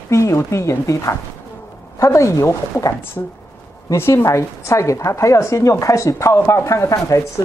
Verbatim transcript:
低油低盐低糖，他的油不敢吃。你去买菜给他，他要先用开水泡一泡、烫一烫才吃。